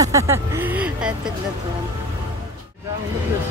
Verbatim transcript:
I took that one.